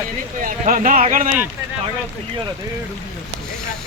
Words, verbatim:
ના આગળ નહીં આગળ ક્લિયર હતી.